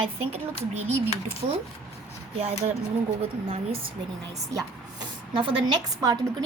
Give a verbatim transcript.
I think it looks really beautiful. Yeah, I'm going to go with nice, very nice. Yeah. Now for the next part, we're going to